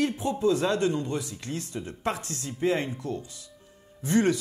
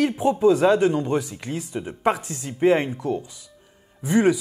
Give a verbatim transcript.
il proposa à de nombreux cyclistes de participer à une course. Vu le